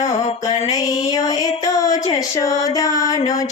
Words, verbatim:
કનૈયો એ તો જશોદાનો